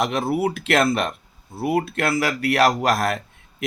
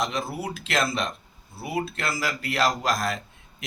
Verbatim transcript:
अगर रूट के अंदर रूट के अंदर दिया हुआ है